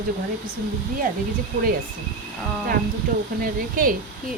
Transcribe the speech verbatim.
যে ঘরের পিছন দিক দিয়ে দেখি যে পড়ে আছে, আম দুটো ওখানে রেখে